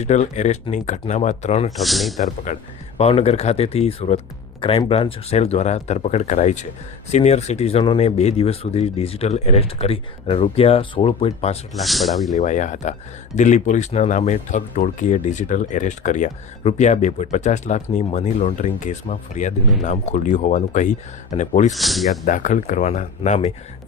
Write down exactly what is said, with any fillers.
Digital એરેસ્ટની ઘટનામાં ત્રણ ઠગની ધરપકડ. ભાવનગર ખાતેથી સુરત ક્રાઇમ બ્રાન્ચ સેલ દ્વારા ધરપકડ કરાઈ છે. સિનિયર સિટીઝનોને બે દિવસ સુધી ડિજિટલ એરેસ્ટ કરી અને રૂપિયા સોળ પોઈન્ટ પાસઠ લાખ પડાવી લેવાયા હતા. દિલ્હી પોલીસના નામે ઠગ ટોળકીએ ડિજિટલ એરેસ્ટ કર્યા. રૂપિયા બે પોઈન્ટ પચાસ લાખની મની લોન્ડરિંગ કેસમાં ફરિયાદીનું નામ ખોલ્યું હોવાનું કહી અને પોલીસ ફરિયાદ દાખલ કરવાના નામે